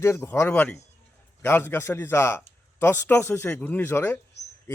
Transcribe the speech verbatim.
ঘর বাড়ি গাছগাছালি যা তছনছ হয়েছে ঘূর্ণিঝড়ে